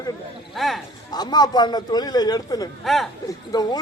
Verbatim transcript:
அம்மா பண்ண தொழிலை எடுத்துன்னு இந்த ஊர்